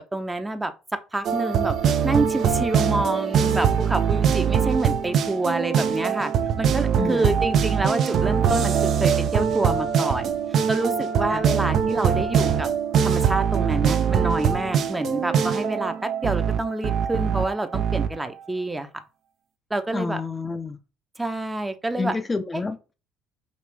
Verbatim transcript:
ตรงนั้นน่ะแบบสักพักหนึ่งแบบนั่งชิล ๆ มองแบบภูเขาฟูจิ ไม่ใช่เหมือนไปทัวร์ อะไรแบบเนี้ยค่ะ มันก็ คือจริง ๆ แล้วอะจุดเริ่มต้นมันคือเคยไปเที่ยวทัวร์มาก่อน เรารู้สึกว่าเวลาที่เราได้อยู่กับธรรมชาติตรงนั้นน่ะมันน้อยมาก เหมือนแบบเขาให้เวลาแป๊บเดียวเราก็ต้องรีบขึ้น เพราะว่าเราต้องเปลี่ยนไปหลายที่อะค่ะ เราก็อ๋อ เลยแบบ ใช่ ก็เลงั้นก็ยแบบ คือเหมืเออน๊ะ ว่า